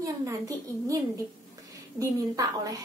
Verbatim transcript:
yang nanti ingin di, diminta oleh